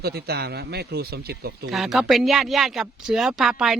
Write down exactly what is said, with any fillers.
กดติดตามนะแม่ครูสมจิตกกตูมก็เป็นญาติญาติกับเสือพาไป